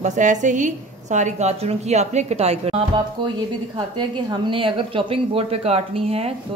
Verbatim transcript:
बस ऐसे ही सारी गाजरों की आपने कटाई कर। आप आपको ये भी दिखाते हैं कि हमने अगर चॉपिंग बोर्ड पे काटनी है तो